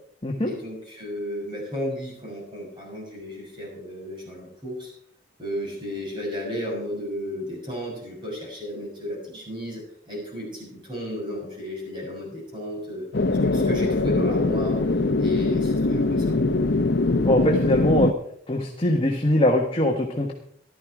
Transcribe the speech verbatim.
Et Mmh. donc heu, maintenant oui, quand quand par exemple je vais je vais faire, heu, je vais faire une course, heu, je vais je vais y aller en mode, heu, détente, je vais pas chercher à mettre la petite chemise avec tous les petits boutons, non, je vais je vais y aller en mode détente, heu, ce que ce que j'ai trouvé dans l'armoire et c'est très bien comme ça. Ouais, en fait, finalement, heu, ton style définit la rupture entre ton